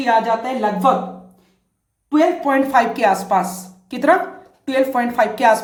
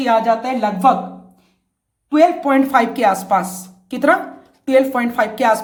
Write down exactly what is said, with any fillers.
आ जाता है लगभग बारह पॉइंट पाँच के आसपास। कितना? बारह पॉइंट पाँच के आसपास